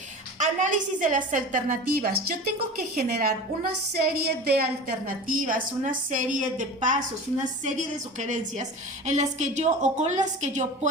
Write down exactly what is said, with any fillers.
Análisis de las alternativas. Yo tengo que generar una serie de alternativas, una serie de pasos, una serie de sugerencias en las que yo o con las que yo puedo